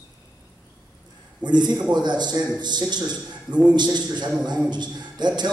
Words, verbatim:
When you think about that standard, six or, knowing six or seven languages, that tells